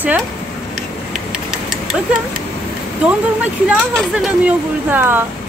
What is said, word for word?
Bakın dondurma külahı hazırlanıyor burada.